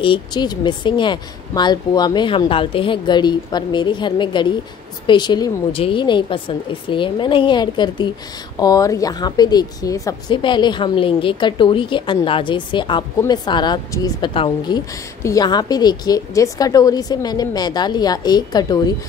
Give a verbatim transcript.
एक चीज़ मिसिंग है मालपुआ में, हम डालते हैं गड़ी, पर मेरे घर में गड़ी स्पेशली मुझे ही नहीं पसंद, इसलिए मैं नहीं ऐड करती। और यहाँ पे देखिए सबसे पहले हम लेंगे कटोरी के अंदाजे से, आपको मैं सारा चीज़ बताऊंगी। तो यहाँ पे देखिए जिस कटोरी से मैंने मैदा लिया एक कटोरी,